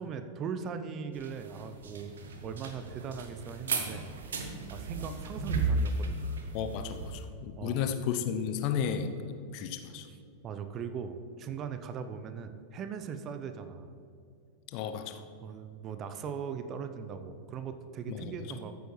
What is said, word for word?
처음에 돌산이길래 아, 뭐 얼마나 대단하겠어 했는데 아, 생각 상상 이상이었거든요. 어 맞아 맞아. 어. 우리나라에서 볼 수 없는 산의 뷰지 맞아. 맞아. 그리고 중간에 가다 보면은 헬멧을 써야 되잖아. 어 맞아. 어, 뭐 낙석이 떨어진다고 그런 것도 되게 맞아 특이했던 맞아. 것 같고